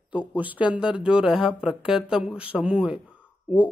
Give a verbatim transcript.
तो उसके अंदर जो रहा प्रकृतम समूह है वो